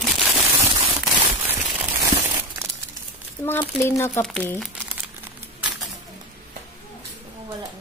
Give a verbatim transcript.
Mga plain na kape. Wala